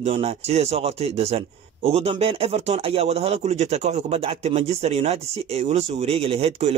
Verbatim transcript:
doona sidee soo qortay dasan ugu dambeyn Everton ayaa wada hadal kula jirta kooxda kubadda cagta Manchester United si ay ula soo wareegi lahayd